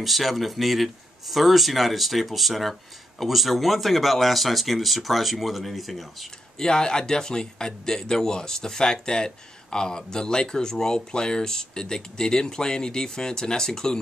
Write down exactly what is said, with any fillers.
seven if needed. Thursday night at Staples Center. Uh, was there one thing about last night's game that surprised you more than anything else? Yeah, I, I definitely, I, there was. The fact that uh, the Lakers role players, they, they didn't play any defense, and that's including